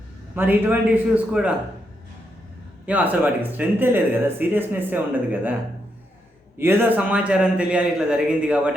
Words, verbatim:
మరి ఇటువంటి ఇష్యూస్ కూడా ఏమో అసలు వాటికి స్ట్రెంతే లేదు కదా, సీరియస్నెస్సే ఉండదు కదా. ఏదో సమాచారం తెలియాలి ఇట్లా జరిగింది కాబట్టి